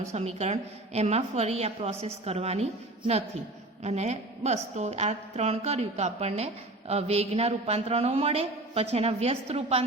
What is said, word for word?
સમીકરણ, એમાં ફરી આ પ્રોસેસ કરવાની નથી. અને બસ તો આ ત્રણ કર્યું તો આપણને વેગના રૂપાંતરણો મળે, પછી એના વ્યસ્ત રૂપાંતરણ